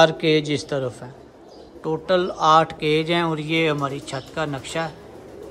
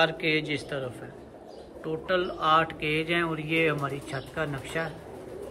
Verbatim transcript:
चार केज इस तरफ है, टोटल आठ केज हैं और ये हमारी छत का नक्शा है।